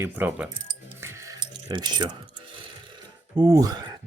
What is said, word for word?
проби. Так що. Ух.